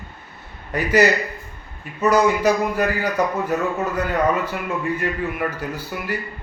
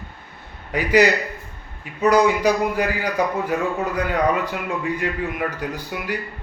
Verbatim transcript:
అయితే ఇప్పుడు ఇంతకుముందు జరిగిన తప్పు జరగకూడదనే ఆలోచనలో బీజేపీ ఉన్నట్టు తెలుస్తుంది.